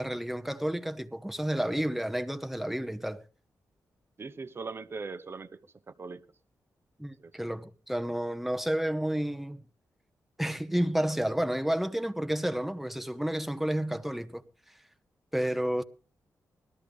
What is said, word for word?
religión católica, tipo cosas de la Biblia, anécdotas de la Biblia y tal. Sí, sí, solamente, solamente cosas católicas. Qué loco. O sea, no, no se ve muy imparcial. Bueno, igual no tienen por qué hacerlo, ¿no? Porque se supone que son colegios católicos. Pero